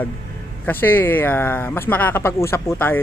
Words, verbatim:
Kasi uh, mas makakapag-usap po tayo